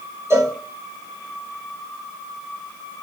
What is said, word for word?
(no speech)